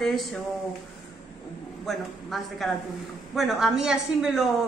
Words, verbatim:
o bueno, más de cara al público. Bueno, a mí así me lo